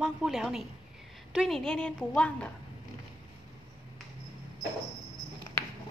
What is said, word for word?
忘不了你，对你念念不忘的。